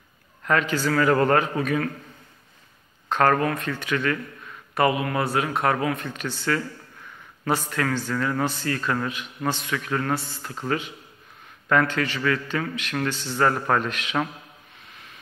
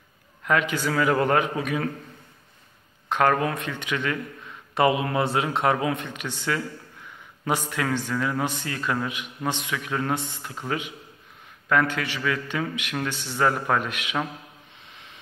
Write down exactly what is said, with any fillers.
Herkese merhabalar. Bugün karbon filtreli davlumbazların karbon filtresi nasıl temizlenir, nasıl yıkanır, nasıl sökülür, nasıl takılır ben tecrübe ettim. Şimdi sizlerle paylaşacağım.